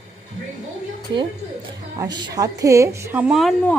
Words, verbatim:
আর সাথে সামান্য